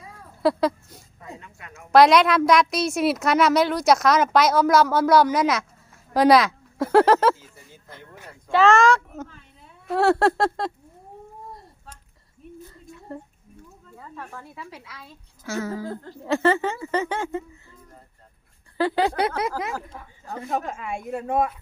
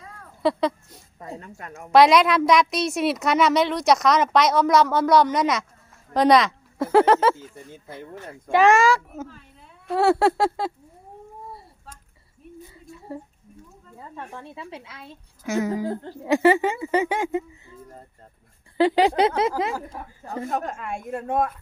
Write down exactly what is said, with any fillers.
ไปน้ำกันเอาไปแล้วทำดาตีสนิทเขาน่ะไม่รู้จักเขาน่ะไปอ้อมล้อมอ้อมล้อมนั่นน่ะนั่นน่ะจักตอนนี้ท่านเป็นไอเอาเขาก็อายอยู่แล้วเนาะ